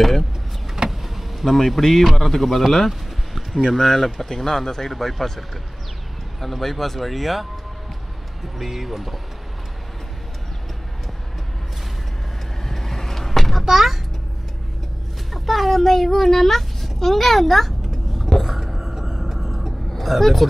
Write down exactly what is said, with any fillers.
நம்ம இப்படி வர்றதுக்கு பதிலாக இங்கே மேலே பார்த்தீங்கன்னா அந்த சைடு பைபாஸ் இருக்குது. அந்த பைபாஸ் வழியாக இப்படி வந்துடும். அப்பா அப்பா நம்ம இப்போ நம்ம எங்கே இருந்தோம்?